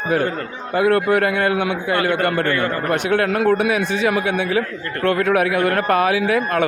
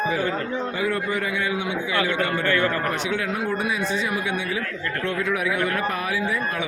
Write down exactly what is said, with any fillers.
വരും. പകുതി മുപ്പത് രൂപ എങ്ങനെയായാലും നമുക്ക് കയ്യിൽ വെക്കാൻ പറ്റുന്നതാണ്. പശുക്കളുടെ എണ്ണം കൂട്ടുന്നതനുസരിച്ച് നമുക്ക് എന്തെങ്കിലും പ്രോഫിറ്റോട് ആയിരിക്കും. അതുപോലെ തന്നെ പാലിൻ്റെയും അളവ്